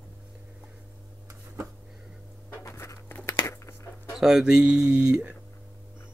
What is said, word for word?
So the